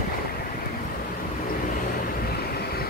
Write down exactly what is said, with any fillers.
(no speech)